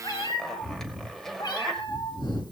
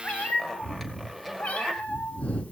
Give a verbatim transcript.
(no speech)